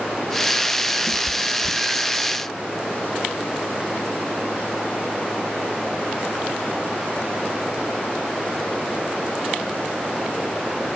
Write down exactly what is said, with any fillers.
(no speech)